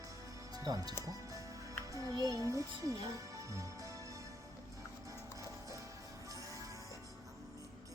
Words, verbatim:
새도 안 찍고? 어, 얘 임신이야. 응.